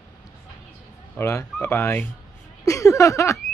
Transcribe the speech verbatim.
好啦，拜拜。